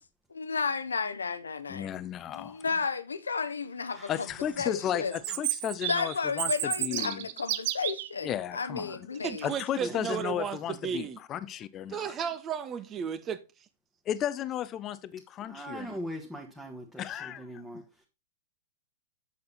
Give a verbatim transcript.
No, no, no, no, no. Yeah, no. No, we can't even have a, a Twix is like a Twix doesn't no, know if it wants to be. Having a conversation. Yeah, I come mean, on. A Twix, a Twix doesn't know, know if it wants to be, to be crunchy or not. What the hell's wrong with you? It's a. It doesn't know if it wants to be crunchy. I don't waste my time with that shit anymore.